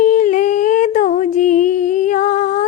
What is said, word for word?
ले दो जी।